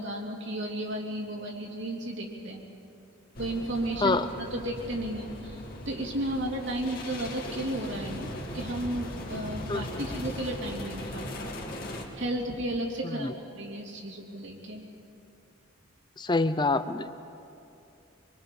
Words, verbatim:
गानों की और ये वाली वो वाली रील्स ही देखते हैं, कोई इन्फॉर्मेशन हाँ। तो देखते नहीं है। तो इसमें हमारा टाइम इतना ज़्यादा किल हो रहा है कि हम अ, बाकी चीज़ों के लिए टाइम नहीं दे पा रहे हैं। हेल्थ भी अलग से खराब हम्म, हो रही है इस चीज़ों को लेके। सही कहा आपने।